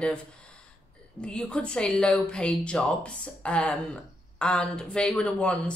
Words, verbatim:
of, you could say, low paid jobs, um, and they were the ones